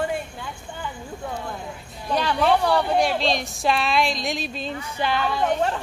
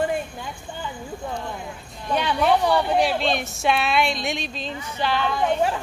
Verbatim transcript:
Next time you go. Yeah, Momo over there being shy, Lily being shy.